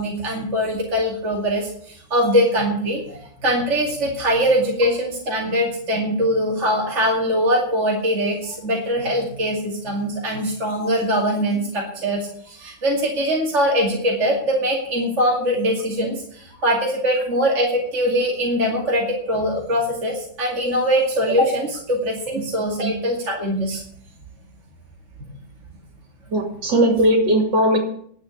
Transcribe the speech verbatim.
and political progress of their country. Countries with higher education standards tend to ha- have lower poverty rates, better healthcare systems, and stronger governance structures. When citizens are educated, they make informed decisions, participate more effectively in democratic pro- processes, and innovate solutions to pressing societal challenges. Yeah, excellent, great information.